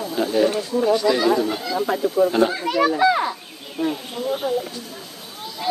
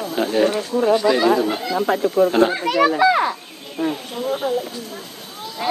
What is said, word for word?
Enggak ada. Stay di tengah. Nampak tuh kura-kura berjalan. Hmm.